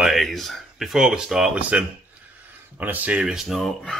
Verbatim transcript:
Before we start, listen, on a serious note,